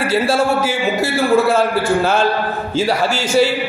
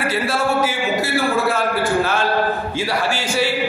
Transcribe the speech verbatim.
எந்த அளவுக்கு முக்கியத்துவம் கொடுக்கிறார் என்று சொன்னால் இந்த ஹதீஸை